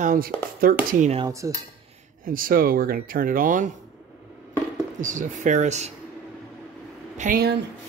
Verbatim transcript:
pounds, thirteen ounces. And so we're going to turn it on. This is a Ferris pan.